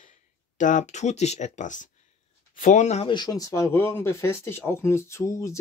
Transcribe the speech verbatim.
Da tut sich etwas. Vorne habe ich schon zwei Röhren befestigt, auch nur zusätzlich.